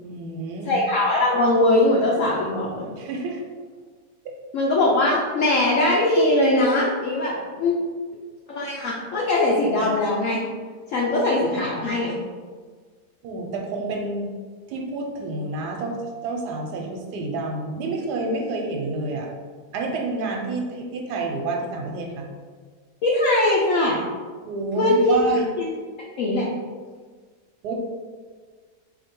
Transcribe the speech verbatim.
ใส่ขาวอลังวังเวยเหมือนเจ้าสาวมันบอกเลยมันก็บอกว่าแหมได้ทีเลยนะนี่แบบทำไมอ่ะว่าแกใส่สีดำแล้วไงฉันก็ใส่สีขาวให้โอ้แต่คงเป็นที่พูดถึงนะเจ้าเจ้าสาวใส่ชุดสีดำนี่ไม่เคยไม่เคยเห็นเลยอ่ะอันนี้เป็นงานที่ที่ไทยหรือว่าที่ต่างประเทศคะที่ไทยค่ะเพื่อนที่นี่แหละ